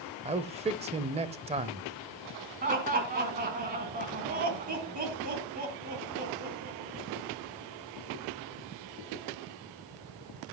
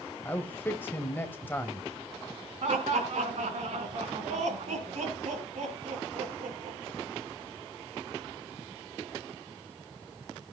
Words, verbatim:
I'll fix him next time.